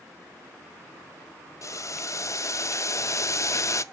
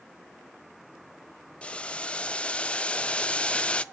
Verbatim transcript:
(no speech)